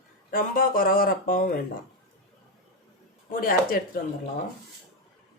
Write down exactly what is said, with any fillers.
ரொம்ப கொர கொரப்பாவும் வேண்டாம். மூடி அரைச்சி எடுத்துகிட்டு வந்துடலாம்.